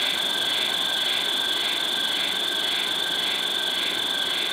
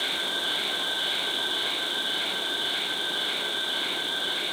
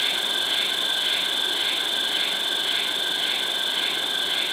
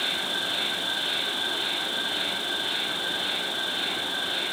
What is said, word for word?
(no speech)